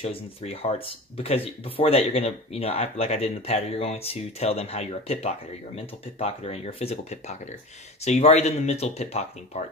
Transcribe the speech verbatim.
chosen three hearts, because before that you're going to, you know, I, like I did in the pattern, you're going to tell them how you're a pickpocketer, you're a mental pickpocketer, and you're a physical pickpocketer. So you've already done the mental pickpocketing part.